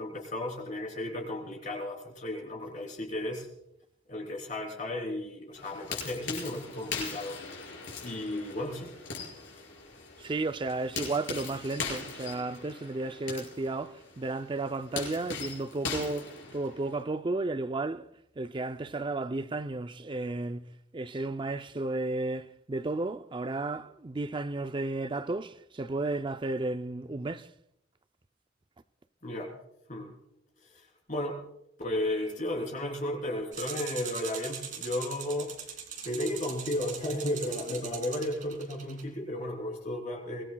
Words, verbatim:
empezó, o sea, tenía que ser hiper complicado hacer trading, ¿no? Porque ahí sí que eres el que sabe, sabe y, o sea, me parece complicado. Y bueno, sí. Sí, o sea, es igual pero más lento. O sea, antes tendrías que haber pillado delante de la pantalla, viendo poco, todo poco a poco, y al igual el que antes tardaba diez años en, en ser un maestro de, de todo, ahora diez años de datos se pueden hacer en un mes. Ya. Yeah. Hmm. Bueno, pues tío, deseame suerte, espero que te vaya bien. Yo me tengo contigo, ¿sabes? Me preparé varias cosas al principio, pero bueno, como esto de